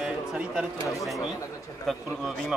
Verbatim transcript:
Celý tady to zařízení, tak vyjímám